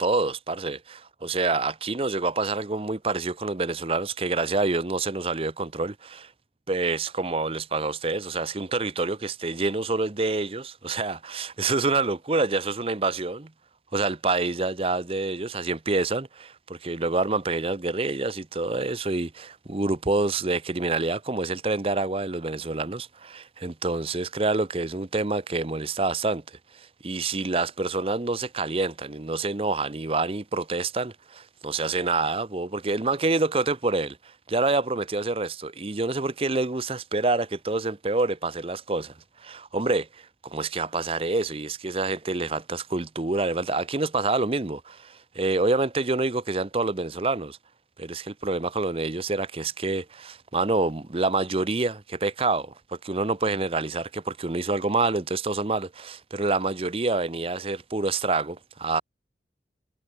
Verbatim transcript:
todos, parce. O sea, aquí nos llegó a pasar algo muy parecido con los venezolanos que gracias a Dios no se nos salió de control. Pues como les pasa a ustedes, o sea, es que un territorio que esté lleno solo es de ellos, o sea, eso es una locura, ya eso es una invasión, o sea, el país ya, ya es de ellos, así empiezan, porque luego arman pequeñas guerrillas y todo eso, y grupos de criminalidad como es el Tren de Aragua de los venezolanos, entonces créalo que es un tema que molesta bastante, y si las personas no se calientan, y no se enojan, y van y protestan, no se hace nada, bo, porque el man queriendo que voten por él, ya lo había prometido hacer resto, y yo no sé por qué le gusta esperar a que todo se empeore para hacer las cosas. Hombre, ¿cómo es que va a pasar eso? Y es que a esa gente le falta escultura, le falta... Aquí nos pasaba lo mismo. Eh, obviamente yo no digo que sean todos los venezolanos, pero es que el problema con los de ellos era que es que, mano, la mayoría, qué pecado, porque uno no puede generalizar que porque uno hizo algo malo, entonces todos son malos, pero la mayoría venía a hacer puro estrago, a